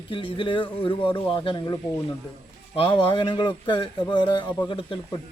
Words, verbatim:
ഇതിൽ ഒരുപാട് വാഹനങ്ങൾ പോകുന്നുണ്ട്. ആ വാഹനങ്ങളൊക്കെ വേറെ അപകടത്തിൽപ്പെട്ടു.